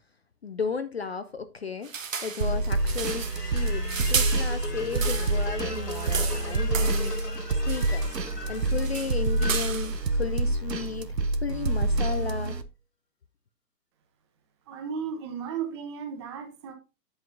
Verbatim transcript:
Don't laugh, okay? It was actually cute. Krishna saved the world in modern times in sneakers and fully Indian, fully sweet, fully masala. I mean, in my opinion, that sounds